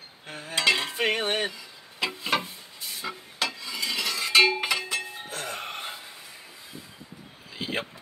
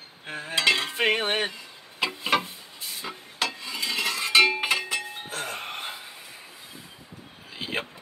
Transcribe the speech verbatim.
I have a feeling. Yep.